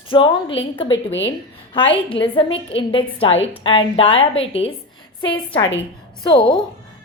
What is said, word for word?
strong link between high glycemic index diet and diabetes, says study. So